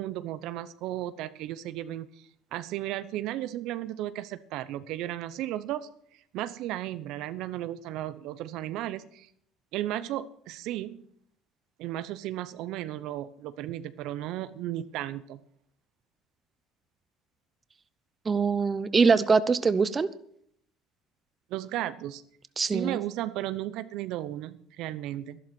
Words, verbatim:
junto con otra mascota, que ellos se lleven así. Mira, al final yo simplemente tuve que aceptar lo que ellos eran así, los dos. Más la hembra, la hembra no le gustan los otros animales. El macho sí, el macho sí más o menos lo, lo permite, pero no ni tanto. Oh, ¿y las gatos te gustan? Los gatos sí me Sí. gustan, pero nunca he tenido uno, realmente.